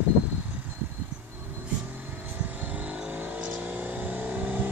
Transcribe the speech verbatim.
(no speech)